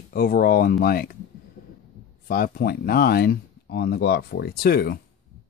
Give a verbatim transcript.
overall in length. five point nine on the Glock forty-two.